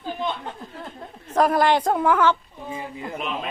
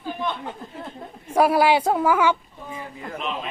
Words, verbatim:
ส่งอะไรส่งมอฮอป